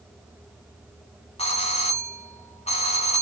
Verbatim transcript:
(no speech)